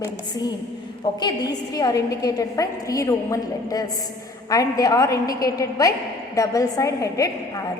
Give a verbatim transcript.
benzene. Okay, these three are indicated by three Roman letters and they are indicated by double side headed arrow.